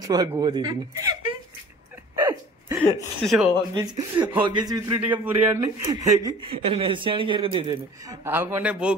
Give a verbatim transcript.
Lagu ini. Hoki hoki citru tika puri anne. Egi nasiani kira di dene. Aku ane bog